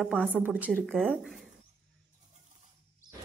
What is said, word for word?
பாசம் பிடிச்சிருக்கு.